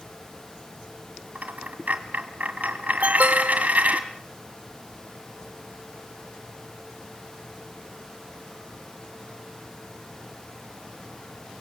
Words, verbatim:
(no speech)